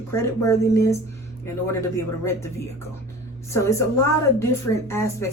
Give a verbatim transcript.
credit worthiness in order to be able to rent the vehicle. So it's a lot of different aspects